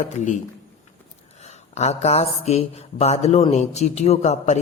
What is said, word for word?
ली। आकाश के बादलों ने चींटियों का